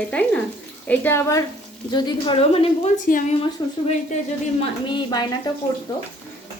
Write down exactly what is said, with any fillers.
তাই না? এটা আবার যদি ধরো মানে বলছি আমি আমার শ্বশুরবাড়িতে যদি মেয়ে বায়নাটা করতো